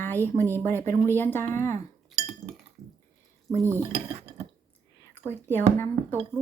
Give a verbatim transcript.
มื้อนี้บ่ได้ไปโรงเรียนจ้ามื้อนี้ก๋วยเตี๋ยวน้ำตก